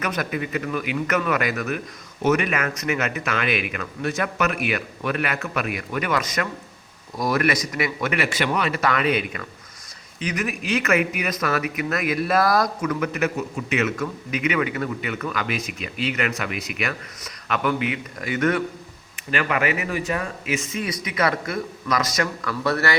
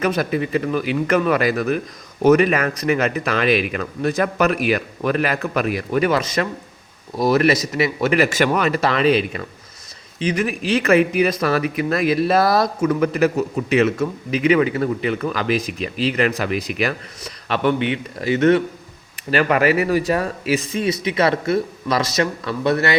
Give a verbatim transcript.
Income certificate എന്ന് income എന്ന് പറയുന്നത് ഒരു ലാക്സിനെ കാട്ടി താഴെ ആയിരിക്കണം. എന്ന് വെച്ചാൽ പെർ ഇയർ, ഒരു ലാക്ക് പെർ ഇയർ, ഒരു വർഷം ഒരു ലക്ഷത്തിന് ഒരു ലക്ഷമോ അതിൻ്റെ താഴെ ആയിരിക്കണം. ഇതിന് ഈ ക്രൈറ്റീരിയ സാധിക്കുന്ന എല്ലാ കുടുംബത്തിലെ കുട്ടികൾക്കും ഡിഗ്രി പഠിക്കുന്ന കുട്ടികൾക്കും അപേക്ഷിക്കുക, ഈ ഗ്രാൻസ് അപേക്ഷിക്കുക. അപ്പം ബി ഇത് ഞാൻ പറയുന്നതെന്ന് വെച്ചാൽ എസ് സി എസ് ടിക്കാർക്ക് വർഷം അമ്പതിനായിരം